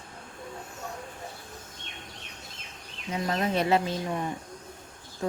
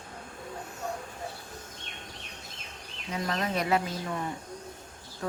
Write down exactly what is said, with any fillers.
ನನ್ನ ಮಗಂಗೆ ಎಲ್ಲ ಮೀನು